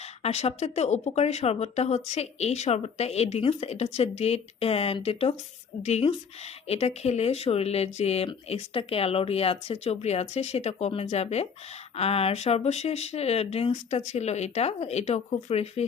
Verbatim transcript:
আর সবচেয়ে উপকারী শরবতটা হচ্ছে এই শরবতটা, এই ড্রিঙ্কস, এটা হচ্ছে ডেট ডেটক্স ড্রিঙ্কস। এটা খেলে শরীরে যে এক্সট্রা ক্যালোরি আছে, চর্বি আছে, সেটা কমে যাবে। আর সর্বশেষ ড্রিঙ্কসটা ছিল এটা, এটাও খুব রিফ্রেশ